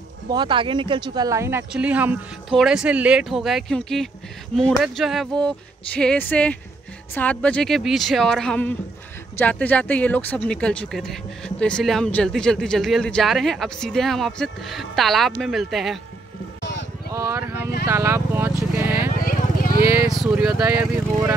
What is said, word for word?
बहुत आगे निकल चुका लाइन। एक्चुअली हम थोड़े से लेट हो गए क्योंकि मुहूर्त जो है वो छः से सात बजे के बीच है और हम जाते जाते ये लोग सब निकल चुके थे, तो इसलिए हम जल्दी जल्दी जल्दी जल्दी जा रहे हैं। अब सीधे हम आपसे तालाब में मिलते हैं। और हम तालाब पहुंच चुके हैं। ये सूर्योदय अभी हो रहा